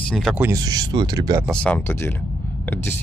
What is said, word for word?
никакой не существует, ребят, на самом-то деле. Это действительно